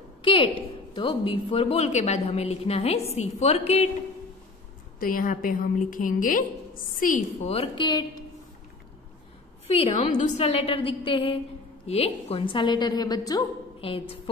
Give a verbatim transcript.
Cat, तो B for ball के बाद हमें लिखना है सी फॉर केट, तो यहाँ पे हम लिखेंगे सी फॉर केट। फिर हम दूसरा लेटर लिखते हैं, ये कौन सा लेटर है बच्चों? एच